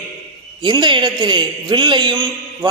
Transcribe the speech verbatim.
இந்த இடத்திலே வில்லையும்